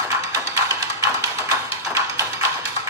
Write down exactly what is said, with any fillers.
(no speech)